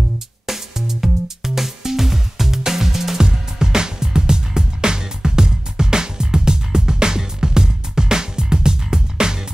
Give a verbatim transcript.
(no speech)